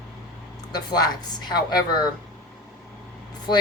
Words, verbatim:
the flax. However,